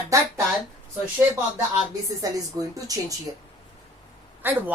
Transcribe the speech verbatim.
At that time, so shape of the R B C cell is going to change here. And